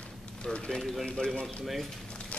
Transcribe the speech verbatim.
or changes anybody wants to make?